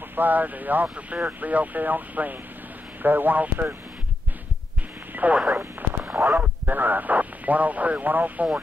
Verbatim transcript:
five, the officer appears to be okay on the scene. Okay, one oh two. four C. one oh two, in right. one oh two, one oh four,